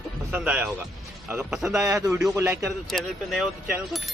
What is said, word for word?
तो पसंद आया होगा। अगर पसंद आया है तो वीडियो को लाइक कर दो, चैनल पे नए हो तो चैनल को